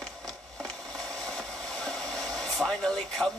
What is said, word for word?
Finally come